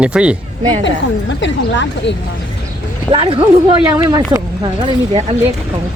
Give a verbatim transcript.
นี่ฟรีแม่เป็นของมันเป็นของร้านตัวเองมาร้านของพ่อยังไม่มาส่งค่ะก็เลยมีแต่อันเล็กของ